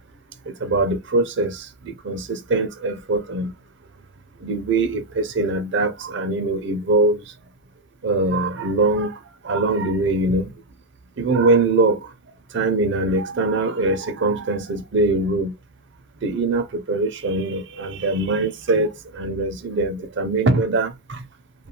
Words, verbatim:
It's about the process, the consistent effort, and the way a person adapts and you know evolves uh, along along the way. You know, even when luck, timing, and external uh, circumstances play a role, the inner preparation, you know, and their mindsets and resilience determine whether